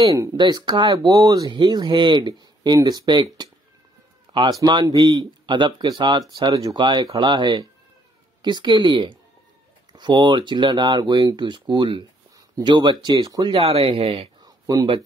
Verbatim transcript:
The sky bows his head in respect. आसमान भी अदब के साथ सर झुकाए खड़ा है. किसके लिए? For children are going to school. जो बच्चे स्कूल जा रहे हैं उन बच्चे